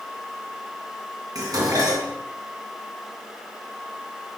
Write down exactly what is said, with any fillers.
(no speech)